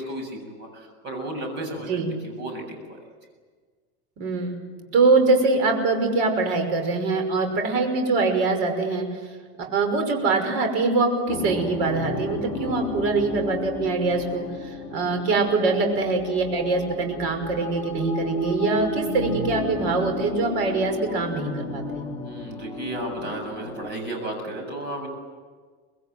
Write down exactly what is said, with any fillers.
को भी सीख लूँगा, पर वो लंबे समय जी। तक देखिए वो नहीं टिक पाएगी। जी। हुँ। तो जैसे आप अभी क्या पढ़ाई कर रहे हैं और पढ़ाई में जो आइडियाज़ आते हैं अ, वो जो बाधा आती है वो आपको किस तरीके की बाधा आती है? मतलब क्यों आप पूरा नहीं कर पाते अपने आइडियाज़ को? अ, क्या आपको डर लगता है कि ये आइडियाज़ पता नहीं काम करेंगे कि नहीं करेंगे? या किस तरीके के आपके भाव होते हैं जो आप आइडियाज़ पे काम नहीं कर पाते हैं? हुँ, देखिए यहाँ बताना चाहूँगा, जैसे पढ़ाई की आप बात करें तो हाँ,